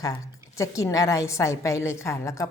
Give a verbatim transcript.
ค่ะจะกินอะไรใส่ไปเลยค่ะแล้วก็